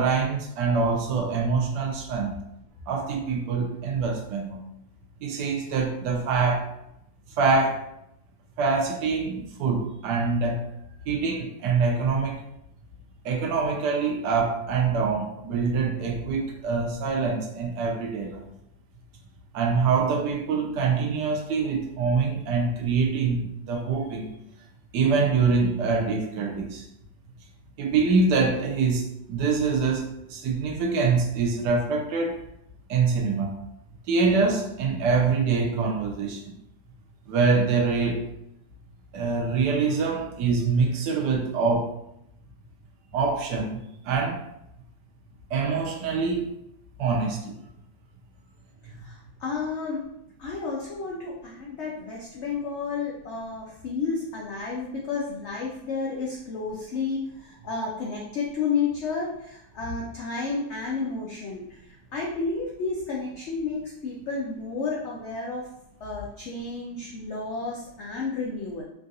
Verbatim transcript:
brains and also emotional strength of the people in West Bengal. He says that the fa- fa- fascinating food and heating and economic economically up and down built a quick uh, silence in everyday life, and how the people continuously with homing and creating the hoping even during uh, difficulties. He believed that his this is a significance is reflected in cinema, theaters, in everyday conversation, where the re- uh, realism is mixed with op- option and emotionally honesty. Um, I also want to add that West Bengal uh, feels alive because life there is closely uh, connected to nature, uh, time, and emotion. I believe these connection makes people more aware of uh, change, loss, and renewal.